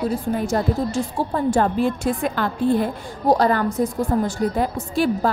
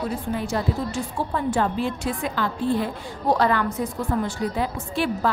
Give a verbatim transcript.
पूरी सुनाई जाती है, तो जिसको पंजाबी अच्छे से आती है वो आराम से इसको समझ लेता है। उसके बाद